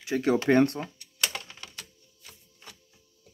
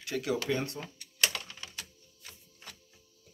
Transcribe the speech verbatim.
Take your pencil.